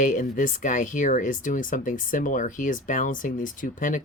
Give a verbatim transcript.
And this guy here is doing something similar. He is balancing these two pentacles.